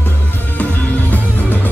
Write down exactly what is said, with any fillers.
(no speech)